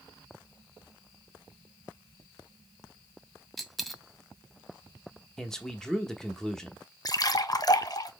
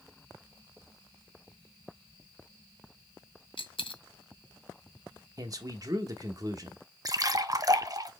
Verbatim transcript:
Hence we drew the conclusion.